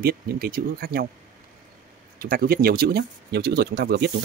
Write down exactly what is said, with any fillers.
viết những cái chữ khác nhau. Chúng ta cứ viết nhiều chữ nhé, nhiều chữ rồi chúng ta vừa viết chúng ta